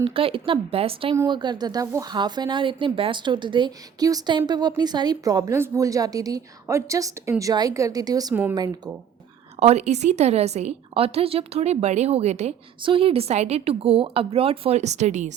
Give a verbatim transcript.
उनका इतना best time हुआ करता था, वो हाफ एन आवर इतने बेस्ट होते थे कि उस टाइम पे वो अपनी सारी प्रॉब्लम्स भूल जाती थी और जस्ट एंजॉय करती थी उस मोमेंट को। और इसी तरह से ऑथर जब थोड़े बड़े हो गए थे, सो ही decided to go abroad for studies.